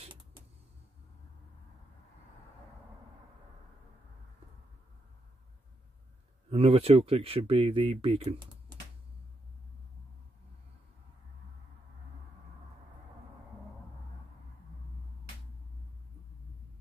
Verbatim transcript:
Another two clicks should be the beacon.